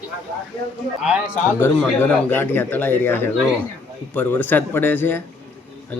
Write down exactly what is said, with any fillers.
ગરમા ગરમ ગાંઠિયા તળાઈ રહ્યા છે. તો ઉપર વરસાદ પડે છે